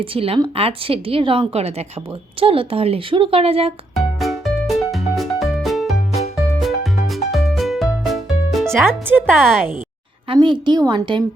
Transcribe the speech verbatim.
ছিলাম আজ সেটি রং করা দেখাবো। চলো তাহলে শুরু করা যাক। যাচ্ছে তাই আমি একটি ওয়ান টাইম